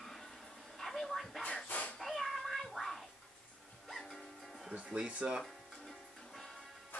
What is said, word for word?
Everyone better stay out of my way. There's Lisa.